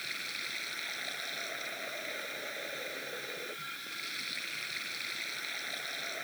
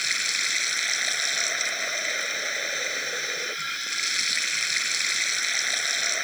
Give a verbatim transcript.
(no speech)